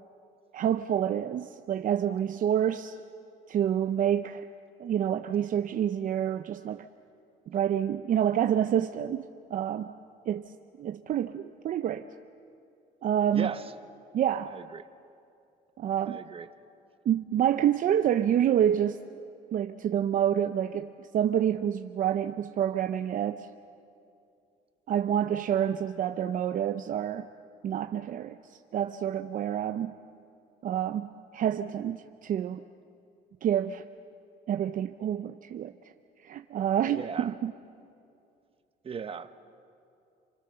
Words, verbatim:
helpful it is, like as a resource to make, you know, like research easier, just like writing, you know, like as an assistant. Um, it's it's pretty pretty great. Um, yes. Yeah. I agree. Um, I agree. My concerns are usually just like to the motive, like if somebody who's running, who's programming it, I want assurances that their motives are not nefarious. That's sort of where I'm um, hesitant to give everything over to it. Uh, yeah. Yeah.